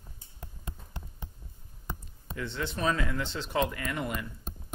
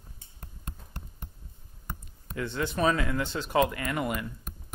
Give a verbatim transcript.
is this one, and this is called aniline.